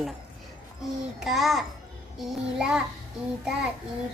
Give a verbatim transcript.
ఈక, ఈల, ఈత, ఈత.